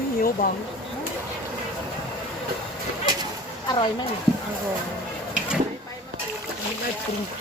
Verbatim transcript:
หิวบ้องอร่อยไหมอร่อยไม่ปรุง